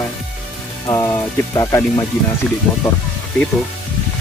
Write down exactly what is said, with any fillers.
uh, ciptakan imajinasi di motor seperti itu.